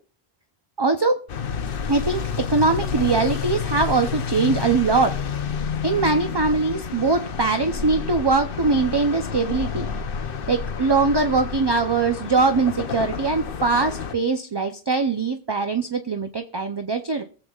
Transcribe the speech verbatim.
Also, I think economic realities have also changed a lot. In many families, both parents need to work to maintain the stability, like longer working hours, job insecurity, and fast paced lifestyle leave parents with limited time with their children.